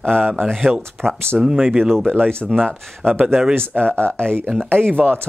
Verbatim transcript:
um, and a hilt perhaps maybe a little bit later than that, uh, but there is a, a, an Avar